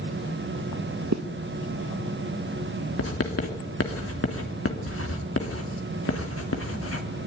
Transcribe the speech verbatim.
(no speech)